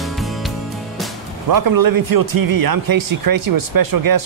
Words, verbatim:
Welcome to Living Fuel T V. I'm Casey Crazy with special guest